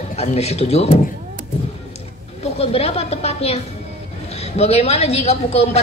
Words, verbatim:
Anda setuju? Pukul berapa tepatnya? Bagaimana jika pukul empat